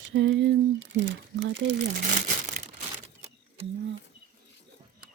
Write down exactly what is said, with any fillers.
生與我的人。